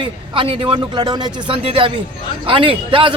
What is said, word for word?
आणि निवडणूक लढवण्याची संधी द्यावी आणि त्याच